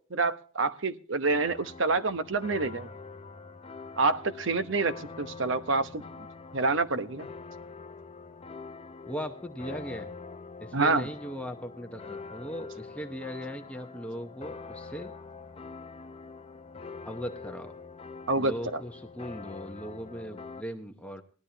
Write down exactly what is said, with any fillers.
फिर आप आपके रहने उस कला का मतलब नहीं रह जाएगा। आप तक सीमित नहीं रख सकते उस कला को, आपको फैलाना पड़ेगी ना। वो आपको दिया गया है, इसलिए हाँ नहीं कि वो आप अपने तक रखो, वो इसलिए दिया गया है कि आप लोगों को उससे अवगत कराओ, अवगत लोगों करा। को सुकून दो, लोगों में प्रेम और